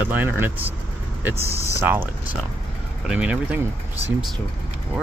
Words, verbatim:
headliner, and it's it's solid. So, but I mean, everything seems to